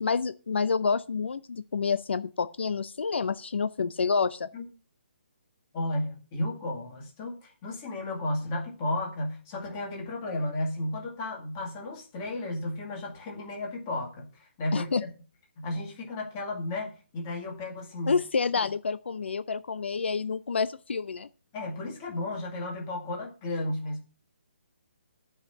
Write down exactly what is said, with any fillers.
Mas, mas eu gosto muito de comer assim a pipoquinha no cinema, assistindo um filme. Você gosta? Olha, eu gosto. No cinema eu gosto da pipoca, só que eu tenho aquele problema, né? Assim, quando tá passando os trailers do filme, eu já terminei a pipoca, né? Porque a gente fica naquela, né? E daí eu pego assim. Ansiedade, eu quero comer, eu quero comer, e aí não começa o filme, né? É, por isso que é bom já pegar uma pipocona grande mesmo.